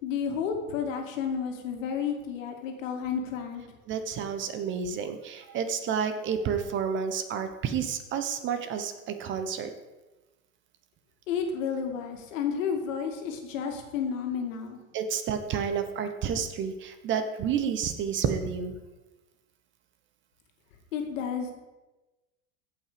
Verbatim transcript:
The whole production was very theatrical and grand. That sounds amazing. It's like a performance art piece as much as a concert. It really was, and her voice is just phenomenal. It's that kind of artistry that really stays with you. It does.